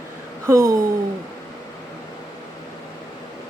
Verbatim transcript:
who